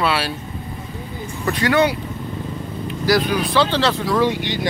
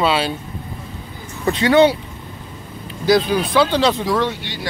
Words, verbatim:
Fine. But you know, there's, there's something that's been really eating